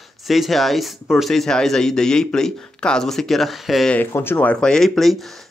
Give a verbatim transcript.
seis reais, por seis reais aí da E A Play, caso você queira é, continuar com a E A Play